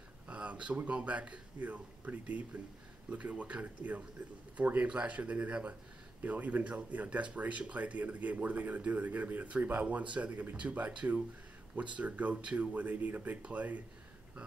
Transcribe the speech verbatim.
Um, so we're going back, you know, pretty deep and looking at what kind of, you know, four games last year they didn't have a, you know, even to, you know, desperation play at the end of the game. What are they going to do? They're going to be in a three by one set. They're going to be two by two. What's their go-to when they need a big play?